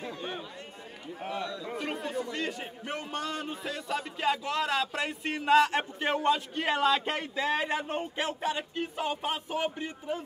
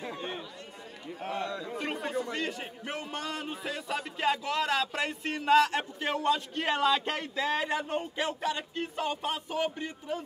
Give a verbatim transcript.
Ah, se não fosse virgem, meu mano, cê sabe que agora pra ensinar é porque eu acho que é lá que a ideia não quer o cara que só fala sobre trans.